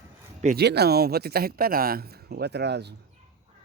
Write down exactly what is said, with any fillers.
Perdi não, vou tentar recuperar o atraso.